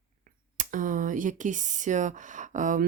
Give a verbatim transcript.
якісь